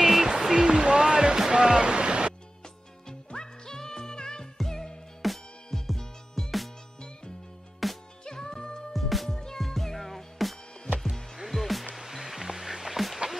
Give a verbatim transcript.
See water from.